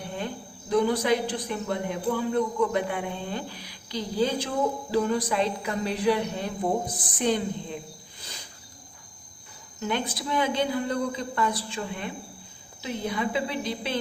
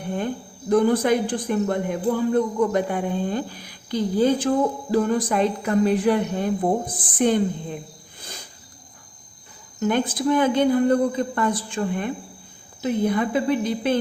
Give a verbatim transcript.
हैं दोनों साइड जो सिंबल है वो हम लोगों को बता रहे हैं कि ये जो दोनों साइड का मेजर है वो सेम है। नेक्स्ट में अगेन हम लोगों के पास जो है तो यहाँ पे भी डी पे